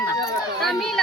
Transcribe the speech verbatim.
Tamil